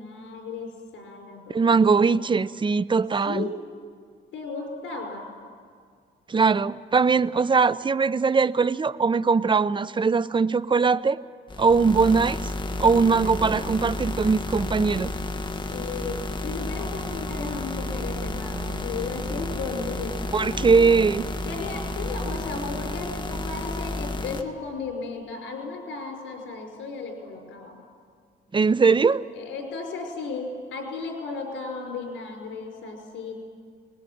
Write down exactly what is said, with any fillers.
El mangoviche, sí, total. ¿Sí? ¿Te gustaba? Claro, también, o sea, siempre que salía del colegio o me compraba unas fresas con chocolate o un bonais o un mango para compartir con mis compañeros. Sí, si supieras que a mí me dejó muy decepcionada. Te digo así porque Porque, tenía, tenía mucha amor, porque mi papá hacía que esos condimentos, alguna hasta salsa de soya le colocaba. ¿en serio? E- Entonces sí, aquí le colocaban vinagres así.